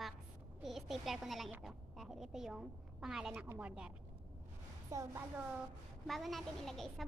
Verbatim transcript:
box. I-stapler ko na lang ito dahil ito yung pangalan ng umorder. So, bago, bago natin ilagay sa